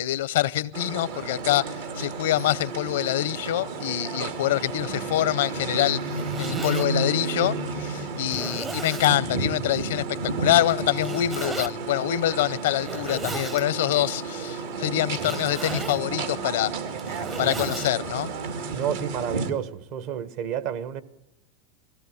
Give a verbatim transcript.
de los argentinos, porque acá se juega más en polvo de ladrillo y, y el jugador argentino se forma en general en polvo de ladrillo y, y me encanta, tiene una tradición espectacular. Bueno, también Wimbledon, bueno, Wimbledon está a la altura también, bueno, esos dos serían mis torneos de tenis favoritos para, para conocer, ¿no? No, sí, maravilloso, eso sería también un